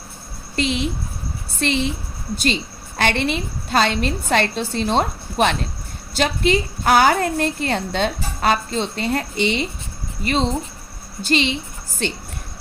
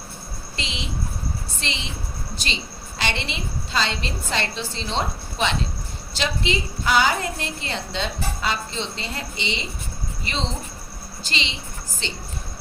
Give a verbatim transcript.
T, C, G, adenine, thiamine, cytosine और guanine. जबकि RNA के अंदर आपके होते हैं A, U, G, C।